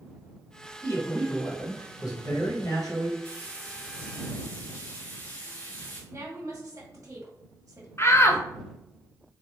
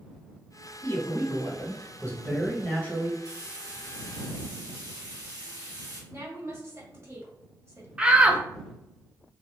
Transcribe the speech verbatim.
The illegal weapon was very naturally... Now we must set the table. Said, ow!